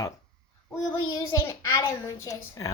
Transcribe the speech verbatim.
We will be using Allen wrenches.